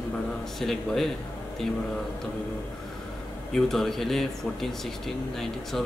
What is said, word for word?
बाट सिलेक्ट भए त्यहीबाट तपाईको युथहरु खेले फोर्टीन सिक्सटीन नाइन्टीन सब